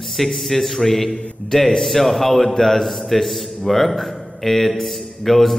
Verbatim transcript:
sixty-three days. So how does this work? It goes